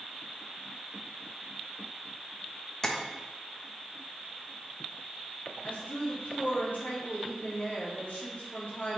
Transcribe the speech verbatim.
As through the pure and tranquil evening air that shoots from time